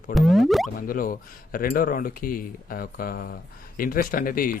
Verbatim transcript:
పోవడం వల్ల కొంతమందిలో రెండో రౌండ్కి ఒక ఇంట్రెస్ట్ అనేది